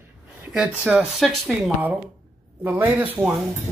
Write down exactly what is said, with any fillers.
It's a sixteen model, the latest one.